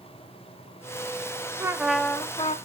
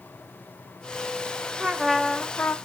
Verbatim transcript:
(no speech)